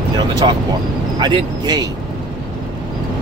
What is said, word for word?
you know, the chocolate bar. I didn't gain.